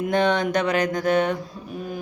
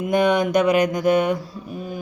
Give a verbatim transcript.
ഇന്ന് എന്താ പറയുന്നത്